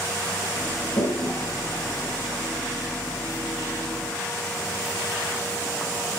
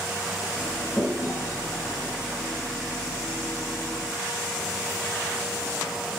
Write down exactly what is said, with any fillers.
(no speech)